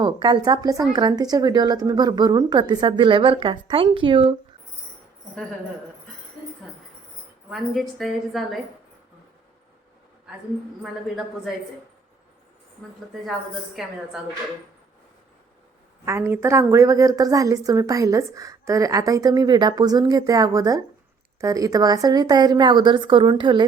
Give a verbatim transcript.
हो, कालचा आपल्या संक्रांतीच्या व्हिडिओला तुम्ही भरभरून प्रतिसाद दिलाय बरं का, थँक्यू. वांग्याची तयारी झालंय, अजून मला विडा पुजायचंय, म्हटलं त्याच्या अगोदरच कॅमेरा चालू करू. आणि तर रांगोळी वगैरे तर झालीच, तुम्ही पाहिलंच. तर आता इथं मी विडा पुजून घेते अगोदर. तर इथं बघा सगळी तयारी मी अगोदरच करून ठेवले.